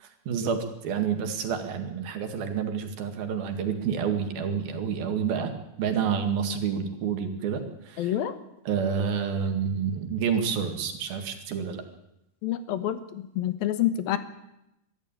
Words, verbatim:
بالظبط يعني. بس لا يعني من الحاجات الأجنبية اللي شفتها فعلا وعجبتني أوي أوي أوي أوي بقى بعيدا عن المصري والكوري وكده، ايوه. جيم اوف ثرونز. مش عارف شفتيه ولا لأ. لا برضه ما انت لازم تبقى عارف.